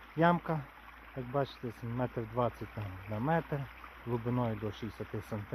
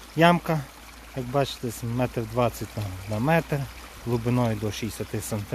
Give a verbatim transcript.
Ямка, як бачите, метр двадцять на метр, глибиною до шістдесят сантиметрів.